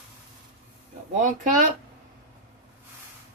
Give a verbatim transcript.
Got one cup.